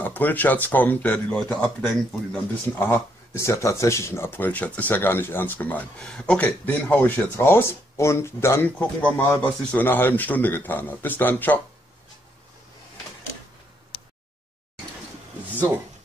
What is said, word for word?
Aprilscherz kommt, der die Leute ablenkt, wo die dann wissen, aha, ist ja tatsächlich ein Aprilscherz, ist ja gar nicht ernst gemeint. Okay, den haue ich jetzt raus und dann gucken wir mal, was sich so in einer halben Stunde getan hat. Bis dann, ciao. So,